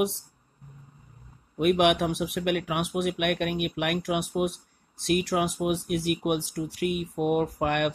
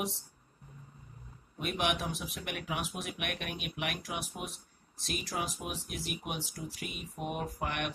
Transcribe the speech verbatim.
वही बात, हम सबसे पहले ट्रांसपोज अप्लाई करेंगे। Applying transpose C transpose is equals to three four five